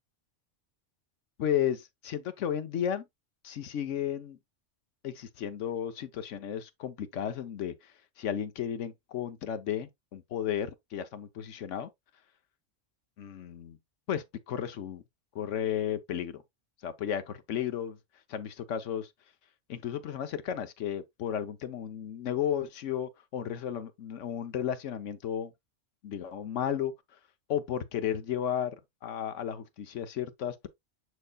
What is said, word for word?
Pues siento que hoy en día sí siguen existiendo situaciones complicadas en donde si alguien quiere ir en contra de un poder que ya está muy posicionado, mm, pues pi- corre su, corre peligro. O sea, pues ya corre peligro. Se han visto casos, incluso personas cercanas, que por algún tema, un negocio o un, resala- un relacionamiento, digamos, malo, o por querer llevar a, a la justicia ciertas